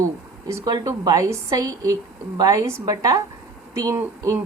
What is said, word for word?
equal to बाईस सही एक बाईस बटा तीन इंच